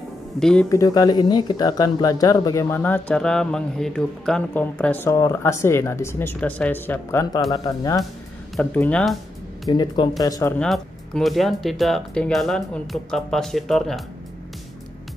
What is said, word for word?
Di video kali ini kita akan belajar bagaimana cara menghidupkan kompresor A C. Nah, di sini sudah saya siapkan peralatannya, tentunya unit kompresornya, kemudian tidak ketinggalan untuk kapasitornya.